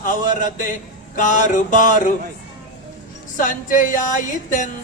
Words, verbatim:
ಅವರದೇ ಕಾರುಬಾರು ಸಂಜೆಯಾಯಿತೆಂದು